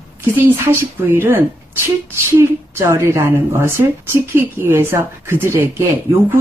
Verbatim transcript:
그래서 이 사십구 일은 칠칠절이라는 것을 지키기 위해서 그들에게 요구